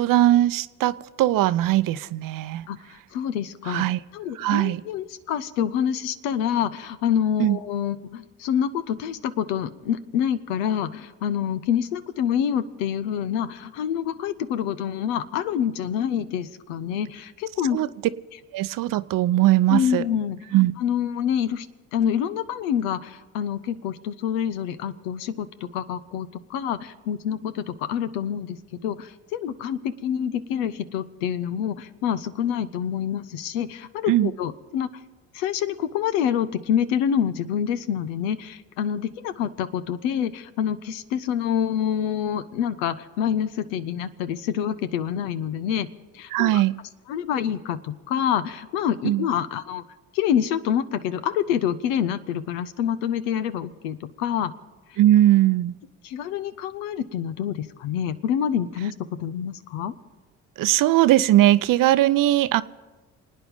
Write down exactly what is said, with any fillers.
相談したことはないですね。あ、そうですか。はい。なんで、もはい。もしかしてお話ししたら、あうん。の、そんなこと大したことなないから、あの、気にしなくてもいいよっていう風な反応が返ってくることも、まあ、あるんじゃないですかね。結構そうでね、そうだと思いうます。ーん、うん。あのね、いるひあの、いろんな場面が、あの、結構人それぞれあって、お仕事とか学校とか、お家のこととかあると思うんですけど、全部完璧にできる人っていうのも、まあ、少ないと思いますし、ある程うん。度、その、最初にここまでやろうって決めてるのも自分ですのでね、あの、できなかったことで、あの、決してその、なんかマイナス点になったりするわけではないのでね、まあ、はい。明日やればいいかとか、まあ、うん。今、あの、綺麗にしようと思ったけど、ある程度は綺麗になってるから、明日まとめてやればオッケーとか、うーん。気軽に考えるっていうのはどうですかね？これまでに試したことありますか？そうですね、気軽に、あ